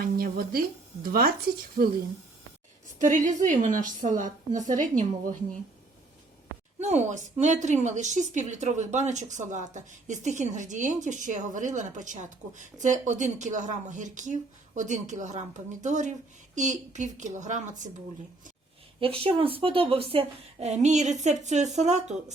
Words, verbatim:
води двадцять хвилин. Стерилізуємо наш салат на середньому вогні. Ну ось, ми отримали шість півлітрових баночок салата із тих інгредієнтів, що я говорила на початку. Це один кілограм огірків, один кілограм помідорів і пів кілограма цибулі. Якщо вам сподобався мій рецепт цього салату,